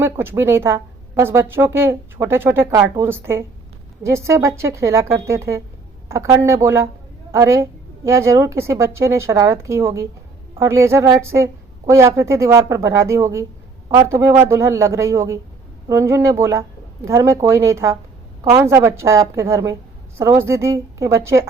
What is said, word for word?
में कुछ भी नहीं था, बस बच्चों के छोटे छोटे कार्टून्स थे जिससे बच्चे खेला करते थे। अखंड ने बोला, अरे यह जरूर किसी बच्चे ने शरारत की होगी और लेजर लाइट से कोई आकृति दीवार पर बना दी होगी और तुम्हें वह दुल्हन लग रही होगी। रुनझुन ने बोला, घर में कोई नहीं था। कौन सा बच्चा है आपके घर में? सरोज दीदी के बच्चे